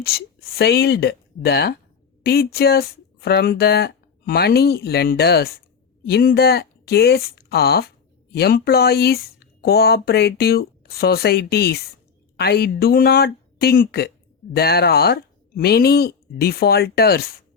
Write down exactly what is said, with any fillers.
sailed the teachers from the money lenders. In the case of employees cooperative societies, I do not think there are many defaulters.